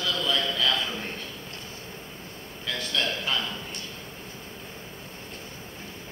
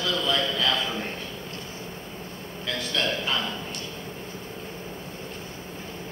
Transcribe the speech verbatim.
Like affirmation instead of condemnation.